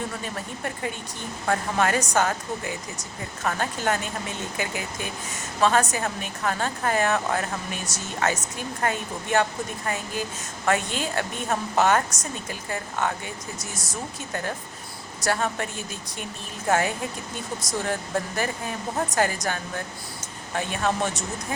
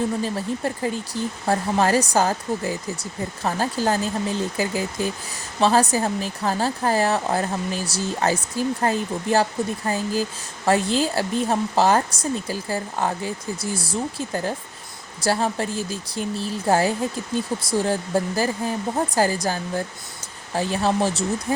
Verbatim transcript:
उन्होंने वहीं पर खड़ी की और हमारे साथ वो गए थे जी। फिर खाना खिलाने हमें लेकर गए थे। वहाँ से हमने खाना खाया और हमने जी आइसक्रीम खाई, वो भी आपको दिखाएंगे। और ये अभी हम पार्क से निकलकर आ गए थे जी ज़ू की तरफ, जहाँ पर ये देखिए नील गाय है, कितनी खूबसूरत, बंदर हैं, बहुत सारे जानवर यहाँ मौजूद हैं।